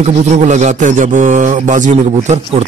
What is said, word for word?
कबूतरों को लगाते हैं जब बाजियों में कबूतर उड़ते